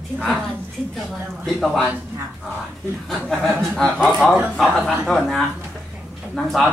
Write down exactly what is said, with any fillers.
ทิศตะวันทิศตะวันทิศตะวันขอขอขอประทานโทษนะนางสาว